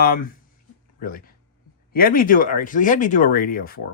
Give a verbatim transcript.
Um, really. He had me do, all right, so he had me do a radio for him.